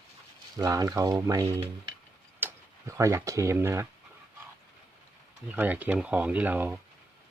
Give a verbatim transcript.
ร้านเขาไม่ไม่ค่อยอยากเค็มนะครับไม่ค่อยอยากเค็มของที่เรา